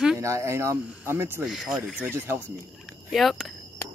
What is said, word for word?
Hmm? And I and I'm I'm mentally retarded, so it just helps me. Yep.